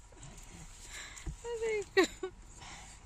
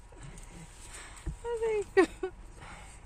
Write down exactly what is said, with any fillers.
Aray ko.